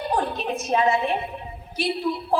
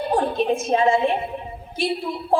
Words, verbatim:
করে কেটেছি আড়ালে, কিন্তু